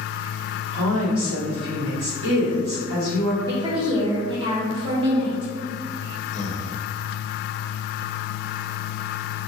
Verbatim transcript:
Fine, said the Phoenix, is as you are. We were here an hour before midnight.